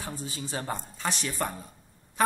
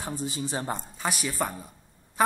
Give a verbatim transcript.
汤之新生吧，他写反了。